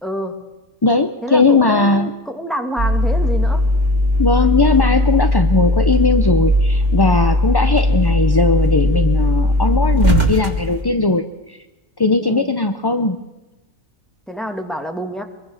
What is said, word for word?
Ừ, Đấy, thế thế là nhưng cũng mà cũng đàng hoàng thế làm gì nữa. vâng, nha, bà ấy cũng đã phản hồi qua email rồi và cũng đã hẹn ngày giờ để mình uh, onboard, mình đi làm ngày đầu tiên rồi. Thì nhưng chị biết Ừ. thế nào không? Thế nào đừng bảo là bùng nhá.